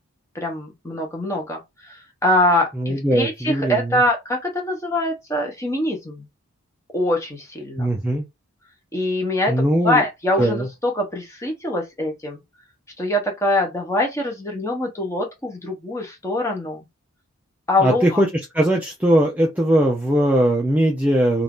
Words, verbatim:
Прям много-много. А, и Ну да, в-третьих, определенно. это, как это называется, феминизм очень сильно. Мгм. И меня это Ну пугает. Я уже да. настолько пресытилась этим, что я такая: "Давайте развернем эту лодку в другую сторону". А Алло. ты хочешь сказать, что этого в медиа